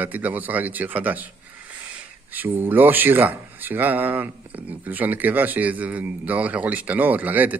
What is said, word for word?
עתיד לבוא צריך להגיד שיר חדש, שהוא לא שירה, שירה, בלשון נקבה, שזה דבר שיכול להשתנות, לרדת,